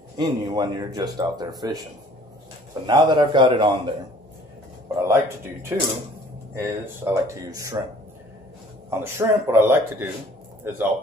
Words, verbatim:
in you when you're just out there fishing. But now that I've got it on there, what I like to do too is I like to use shrimp. On the shrimp, what I like to do is I'll